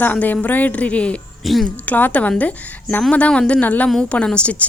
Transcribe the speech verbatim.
அந்த எம்ப்ராய்டரி கிளாத்தை வந்து நம்ம தான் வந்து நல்லா மூவ் பண்ணணும் ஸ்டிச்